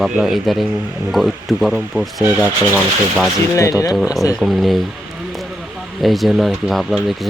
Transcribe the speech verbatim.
ভাবলাম ইদারিং একটু গরম পড়ছে, তারপরে মানুষের বাজেটটা তত ওরকম নেই, এই জন্য আর কি ভাবলাম যে কিছু